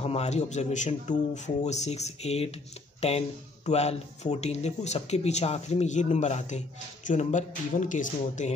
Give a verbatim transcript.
हमारी observation to, four, six, eight, ten, twelve, fourteen, देखो सबके पीछे आखिरी में ये नंबर आते हैं जो नंबर इवन केस में होते हैं।